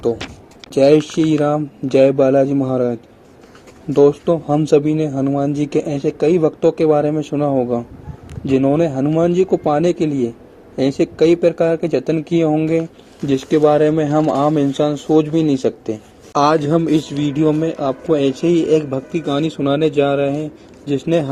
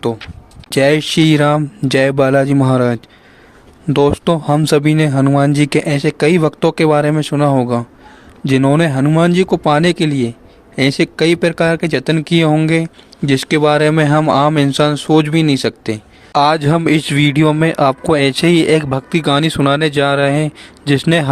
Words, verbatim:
तो जय श्री राम, जय बालाजी महाराज। दोस्तों, हम सभी ने हनुमान जी के ऐसे कई भक्तों के बारे में सुना होगा जिन्होंने हनुमान जी को पाने के लिए ऐसे कई प्रकार के जतन किए होंगे जिसके बारे में हम आम इंसान सोच भी नहीं सकते। आज हम इस वीडियो में आपको ऐसे ही एक भक्ति कहानी सुनाने जा रहे हैं जिसने